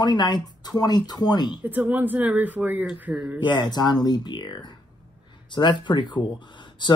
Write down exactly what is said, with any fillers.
twenty-ninth, twenty twenty. It's a once in every four year cruise. Yeah, it's on leap year. So that's pretty cool.